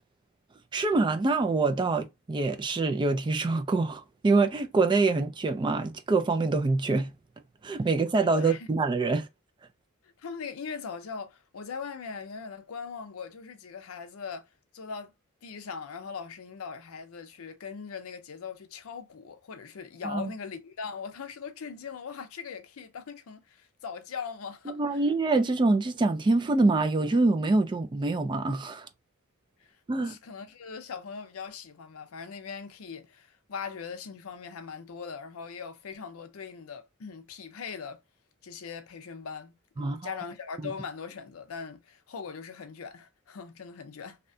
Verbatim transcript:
是吗？那我倒也是有听说过，因为国内也很卷嘛，各方面都很卷，每个赛道都挤满了人。他们那个音乐早教，我在外面远远的观望过，就是几个孩子坐到地上，然后老师引导着孩子去跟着那个节奏去敲鼓，或者是摇那个铃铛，我当时都震惊了，哇，这个也可以当成早教吗？那音乐这种就讲天赋的嘛，有就有，没有就没有嘛。是可能是小朋友比较喜欢吧，反正那边可以挖掘的兴趣方面还蛮多的，然后也有非常多对应的匹配的这些培训班，嗯，家啊，长和小孩都有蛮多选择，但后果就是很卷，真的很卷。